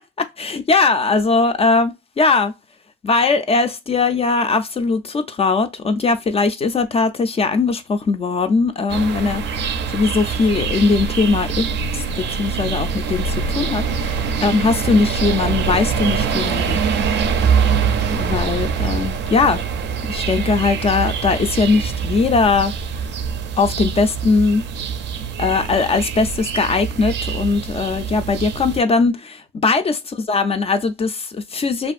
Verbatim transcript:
Ja, also äh, ja, weil er es dir ja absolut zutraut und ja, vielleicht ist er tatsächlich ja angesprochen worden, ähm, wenn er sowieso viel in dem Thema ist, beziehungsweise auch mit dem zu tun hat. Ähm, hast du nicht jemanden, weißt du nicht jemanden? Weil äh, ja, ich denke halt, da, da ist ja nicht jeder auf den besten äh, als Bestes geeignet. Und äh, ja, bei dir kommt ja dann beides zusammen. Also das Physik